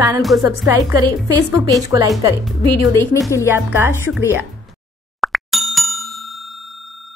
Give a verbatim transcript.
Channel को subscribe करें, Facebook page को लाइक करें। वीडियो देखने के लिए आपका शुक्रिया।